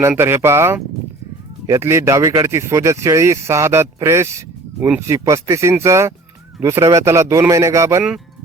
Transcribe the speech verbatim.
नंतर हे पहा, यातली डावीकडची सोजत शेळी सहा दात फ्रेश, उंची पस्तीस इंच, दुसऱ्या वेताला दोन महिने गाभण,